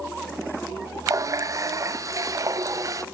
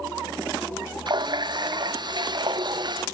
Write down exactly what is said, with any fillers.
(no speech)